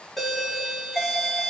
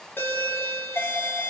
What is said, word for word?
(no speech)